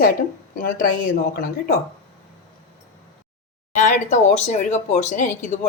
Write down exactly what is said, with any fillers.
തീർച്ചയായിട്ടും നിങ്ങൾ ട്രൈ ചെയ്ത് നോക്കണം കേട്ടോ. ഞാൻ എടുത്ത ഓട്സിന് ഒരു കപ്പ് ഓട്സിന് എനിക്ക് ഇതുപോലെ